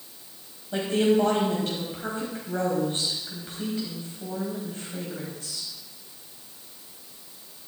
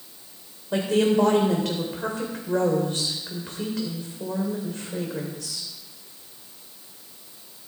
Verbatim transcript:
like the embodiment of a perfect rose, complete in form and fragrance.